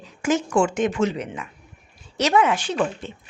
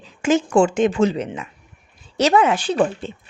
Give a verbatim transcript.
Click করতে ভুলবেন না। এবার আসি গল্পে।